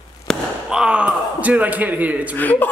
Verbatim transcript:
Oh, dude, I can't hear it. It's really